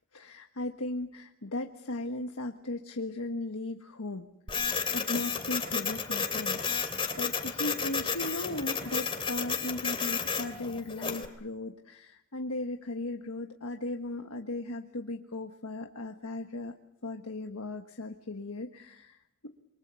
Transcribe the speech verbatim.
I think that silence after children leave home is not too heavy for them. But he and she know that's uh, important for their life growth and their career growth. Uh, they wa- uh, they have to be go for uh, for, uh, for their works or career.